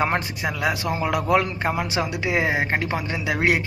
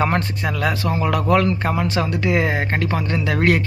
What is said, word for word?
Comment செக்ஷனில். So உங்களோட golden கமெண்ட்ஸை வந்துட்டு கண்டிப்பாக வந்துட்டு இந்த வீடியோ